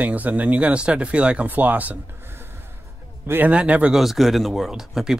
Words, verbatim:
things, and then you're going to start to feel like I'm flossing. And that never goes good in the world when people